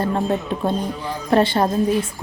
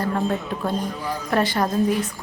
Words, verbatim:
అన్నం పెట్టుకొని ప్రసాదం తీసుకొని